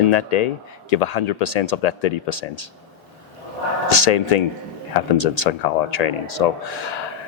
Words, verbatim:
in that day, give one hundred percent of that thirty percent. The same thing happens in Sankala training. So